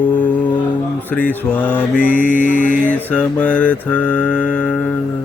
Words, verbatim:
Om Shri Swami Samarth.